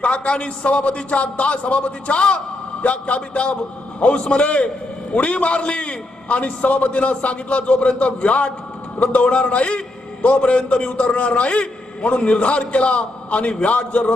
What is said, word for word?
काकांनी सभापतीच्या दहा सभापतीच्या या कॅबिनेट हाऊस मध्ये उडी मारली आणि सभापतींना सांगितलं जोपर्यंत व्याट रद्द होणार नाही तोपर्यंत मी उतरणार नाही म्हणून निर्धार केला आणि व्याट जर